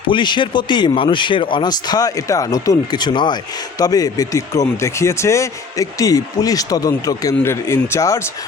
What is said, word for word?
পুলিশের প্রতি মানুষের অনাস্থা এটা নতুন কিছু নয়, তবে ব্যতিক্রম দেখিয়েছে একটি পুলিশ তদন্ত কেন্দ্রের ইনচার্জ